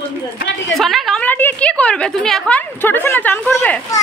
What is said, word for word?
সোনা গামলা দিয়ে কি করবে তুমি এখন? ছোট ছেলে চান করবে?